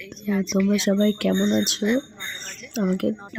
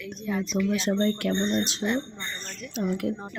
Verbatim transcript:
তোমরা সবাই কেমন আছো? আমাকে